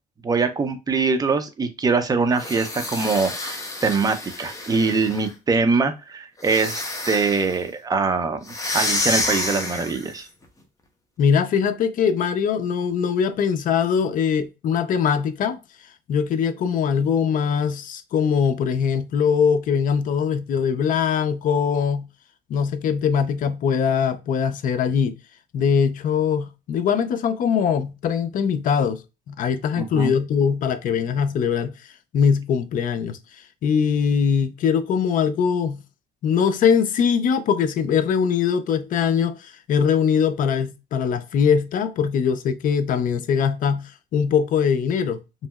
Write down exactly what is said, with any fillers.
voy a cumplirlos y quiero hacer una fiesta como temática. Y el, mi tema es de uh, Alicia en el País de las Maravillas. Mira, fíjate que Mario, no, no había pensado eh, una temática. Yo quería como algo más, como por ejemplo, que vengan todos vestidos de blanco. No sé qué temática pueda, pueda ser allí. De hecho, igualmente son como treinta invitados. Ahí estás Ujú. incluido tú para que vengas a celebrar mis cumpleaños. Y quiero como algo no sencillo, porque sí, he reunido todo este año, he reunido para, es- para la fiesta, porque yo sé que también se gasta un poco de dinero.